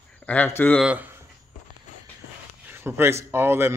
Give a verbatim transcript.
I have to uh, replace all that